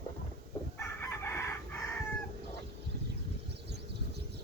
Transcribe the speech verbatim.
(no speech)